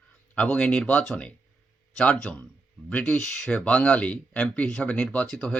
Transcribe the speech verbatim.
এবং এই নির্বাচনে চারজন ব্রিটিশ বাঙালি এমপি হিসাবে নির্বাচিত হয়ে